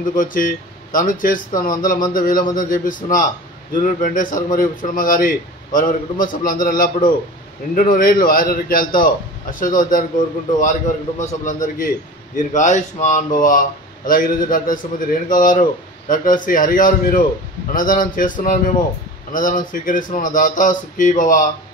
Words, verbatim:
ముందుకు వచ్చి తను చేస్తాను వందల మంది వేల మందిని చేపిస్తున్న జూలూరు వెంకటేశ్వర మరియు శర్మ గారి వారి వారి కుటుంబ సభ్యులందరూ ఎల్లప్పుడూ నిండు నూరేళ్లు ఆరోగ్యాలతో అష్టోద్యాన్ని కోరుకుంటూ వారికి వారి కుటుంబ సభ్యులందరికీ దీర్ఘాయుష్మాన్ భవ. అలాగే ఈరోజు డాక్టర్ శ్రీమతి రేణుక గారు, డాక్టర్ శ్రీ హరి గారు మీరు అన్నదానం చేస్తున్నారు, మేము అన్నదానం స్వీకరిస్తున్నాం. దాత సుఖీ భవ.